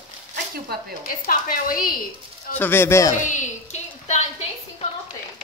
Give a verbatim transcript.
Aqui o papel. Esse papel aí... Deixa eu ver, Bela. Quem, tá, tem sim que eu anotei.